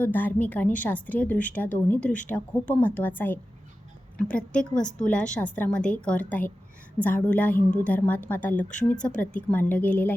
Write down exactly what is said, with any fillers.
तो धार्मिक आणि शास्त्रीयदृष्ट्या दोन्हीदृष्ट्या खूप महत्त्वाचा आहे. प्रत्येक वस्तूला शास्त्रामध्ये एक अर्थ आहे. झाडूला हिंदू धर्मात माता लक्ष्मीचं प्रतीक मानलं गेलेलं आहे.